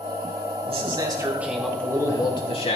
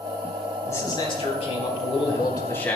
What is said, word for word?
Missus Nestor came up the little hill to the shack.